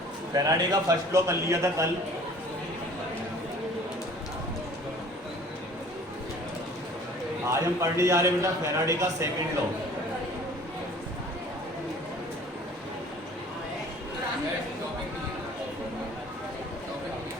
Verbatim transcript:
Faraday का first law कर लिया था कल। आज हम पढ़ने जा रहे हैं बेटा फेराडे का सेकंड लॉ।